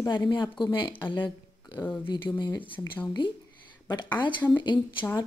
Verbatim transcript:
बारे में आपको मैं अलग वीडियो में समझाऊंगी, बट आज हम इन चार